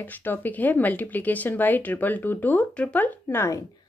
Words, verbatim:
Next topic है multiplication bye triple two to triple nine.